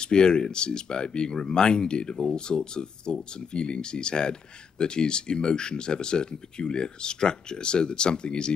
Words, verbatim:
experiences by being reminded of all sorts of thoughts and feelings he's had, that his emotions have a certain peculiar structure, so that something is